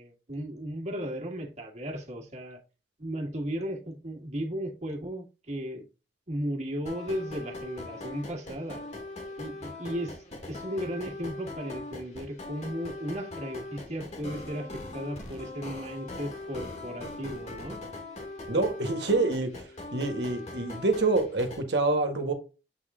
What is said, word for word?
un, un verdadero metaverso, o sea, mantuvieron vivo un juego que murió desde la generación pasada. Y, y es, es un gran ejemplo para entender cómo una franquicia puede ser afectada por ese mindset corporativo, ¿no? No, y, y, y, y de hecho he escuchado a Rubo